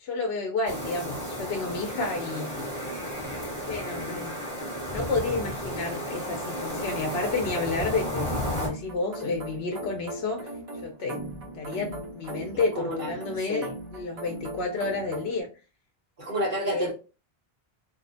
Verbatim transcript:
yo lo veo igual, digamos. Yo tengo mi hija y bueno, no, no podría imaginar esa situación. Y aparte ni hablar de, como decís vos, eh, vivir con eso. Yo te, estaría mi mente torturándome sí. las veinticuatro horas del día. Es como una carga... Eh,